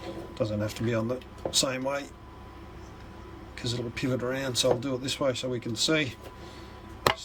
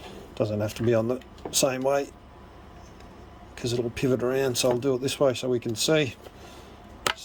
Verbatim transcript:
Doesn't have to be on the same way because it'll pivot around, so I'll do it this way so we can see.